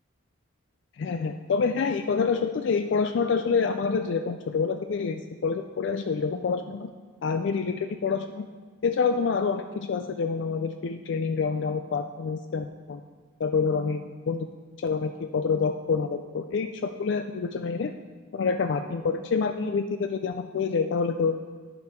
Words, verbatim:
হ্যাঁ হ্যাঁ, তবে হ্যাঁ এই কথাটা সত্য যে এই পড়াশোনাটা আসলে আমাদের যেরকম ছোটবেলা থেকে কলেজে পড়ে আসে ওই রকম পড়াশোনা না, আর্মি রিলেটেডই পড়াশোনা। এছাড়াও তোমার আরো অনেক কিছু আছে, যেমন আমাদের ফিল্ড ট্রেনিং গ্রাউন্ডে আমাদের পারফরমেন্স কেমন, তারপরে ধরো আমি বন্দুক চালানো কি কতটা দক্ষ না দক্ষ, এই সবগুলো বিবেচনায় এনে ওনার একটা মার্কিং করে, সেই মার্কিং এর ভিত্তিতে যদি আমার হয়ে যায় তাহলে তো